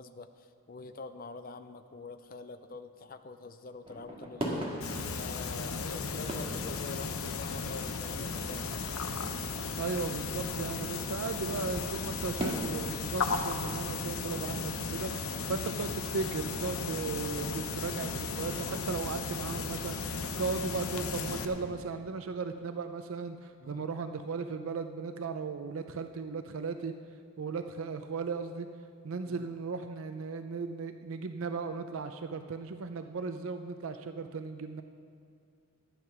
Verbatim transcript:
مناسبة وتقعد مع ولاد عمك وولاد خالك وتقعدوا تضحكوا وتهزروا وتلعبوا طول الليل. ايوه بالظبط، يعني انت عادي بقى طول ما انت فانت بتقعد تفتكر، بتقعد تراجع الذكريات، وحتى لو قعدت معاهم مثلا تقعدوا بقى تقول طب يلا مثلا عندنا شجرة نبق مثلا، لما اروح عند اخوالي في البلد بنطلع انا وولاد خالتي وولاد خالاتي وولاد اخوالي قصدي، ننزل نروح نجيب نبق ونطلع على الشجر تاني. شوف احنا كبار ازاي وبنطلع على الشجر تاني نجيب نبق.